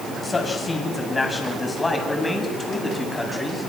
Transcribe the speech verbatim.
Such scenes of national dislike remained between the two countries